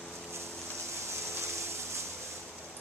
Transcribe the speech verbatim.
(no speech)